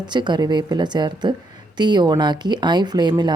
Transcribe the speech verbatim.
കുറച്ച് കറിവേപ്പില ചേർത്ത് തീ ഓണാക്കി ഹൈ ഫ്ലെയിമിൽ